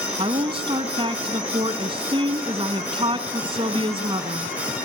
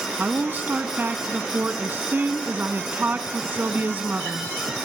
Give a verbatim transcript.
I will start back to the fort as soon as I have talked with Sylvia's mother.